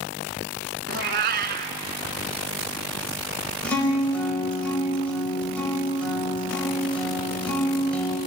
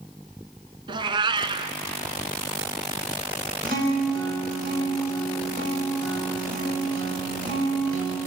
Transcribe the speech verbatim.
(no speech)